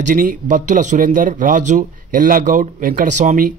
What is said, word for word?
Rajani, Battula Surender, Raju, Ella Goud, Venkataswamy,